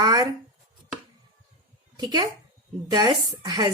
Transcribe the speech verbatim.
ठीक है, दस हजार